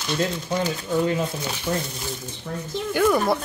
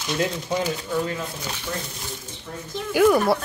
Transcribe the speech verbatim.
We didn't plant it early enough in the spring. The spring. Ooh, more,